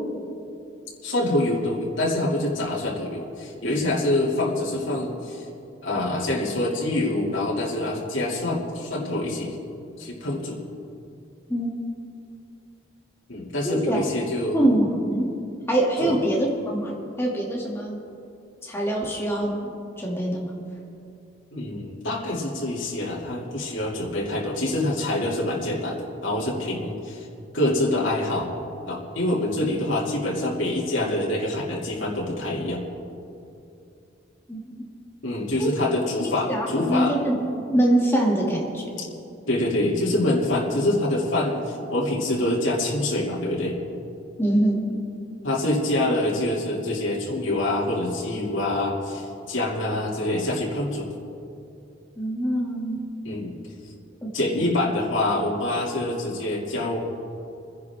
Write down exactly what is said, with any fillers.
蒜头油都有，但是它不是炸蒜头油，有一些还是放只是放啊、像你说的鸡油，然后但是它是加蒜蒜头一起去烹煮，嗯，嗯，但是有一听起来，些就嗯，还有还有别的什么吗？还有别的什么材料需要准备的吗？嗯，大概是这一些了，它不需要准备太多。其实它材料是蛮简单的，然后是凭各自的爱好啊。因为我们这里的话，基本上每一家的那个海南鸡饭都不太一样。嗯，嗯，就是它的煮听起来法，煮好像就是法，焖饭的感觉。对对对，就是焖饭，只是它的饭我们平时都是加清水嘛，对不对？嗯哼，它是加了就是这些葱油啊，或者鸡油啊、姜啊这些下去烹煮。嗯，嗯，简易版的话，我妈是直接浇